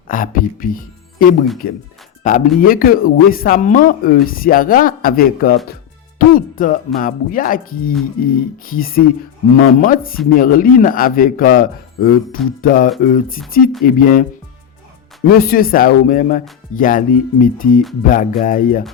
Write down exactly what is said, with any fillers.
à pipi et briquet. Pas oublier que récemment euh, Ciara avec euh, toute Mabouya qui qui c'est maman Timerline avec euh, euh, toute euh, Titi, eh bien monsieur Sao même y allait mettre bagaille